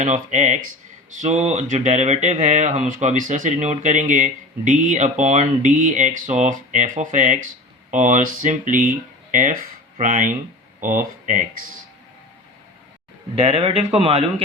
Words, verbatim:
Of x. सो जो derivative है हम उसको अब इस तरह से डिनोट करेंगे D upon D x of F of x और simply F prime of x. Derivative को मालूम